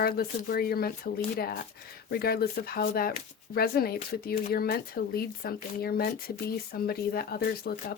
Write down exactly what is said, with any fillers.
regardless of where you're meant to lead at, regardless of how that resonates with you. You're meant to lead something. You're meant to be somebody that others look up